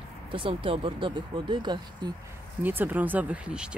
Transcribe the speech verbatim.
To są te o bordowych łodygach i nieco brązowych liściach.